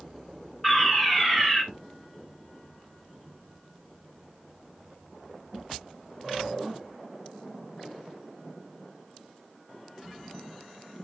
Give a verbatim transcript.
(no speech)